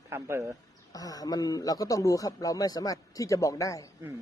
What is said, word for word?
ทำเผลออ่ามันเราก็ต้องดูครับเราไม่สามารถที่จะบอกได้